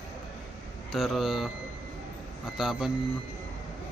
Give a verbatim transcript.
तर आता आपण